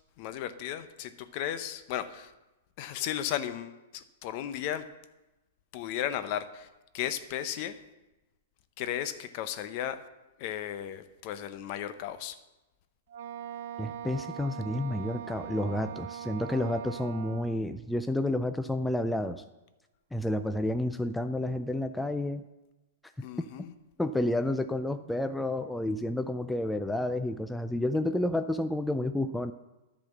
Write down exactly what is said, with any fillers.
más divertida. Si tú crees, bueno, si los animales por un día pudieran hablar, ¿qué especie crees que causaría eh, pues el mayor caos? ¿Qué especie causaría el mayor caos? Los gatos. Siento que los gatos son muy... Yo siento que los gatos son mal hablados. Eh, Se la pasarían insultando a la gente en la calle, Ujú. o peleándose con los perros, o diciendo como que verdades y cosas así. Yo siento que los gatos son como que muy jugones.